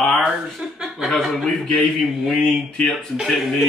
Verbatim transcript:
ours because when we gave him weaning tips and techniques.